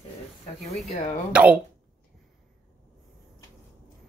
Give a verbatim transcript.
So here we go. Oh.